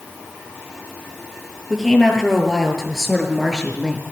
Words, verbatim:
We came after a while to a sort of marshy lake.